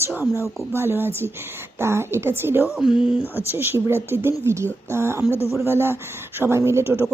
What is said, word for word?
আমরাও খুব ভালো আছি। তা এটা ছিল হচ্ছে শিবরাত্রির দিন ভিডিও। তা আমরা দুপুরবেলা সবাই মিলে টোটো